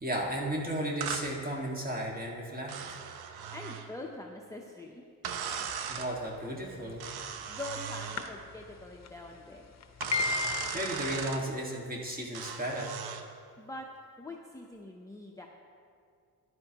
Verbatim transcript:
Yeah, and winter holidays say come inside and reflect. And both are necessary. Both are beautiful. Both are unforgettably bonding. Maybe the real answer isn't which season is better. But which season you need